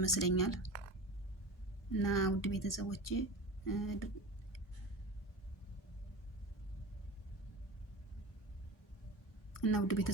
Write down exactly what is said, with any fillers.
ይመስለኛል። እና ውድ ቤተሰቦቼ እና ውድ ቤተሰቦቼ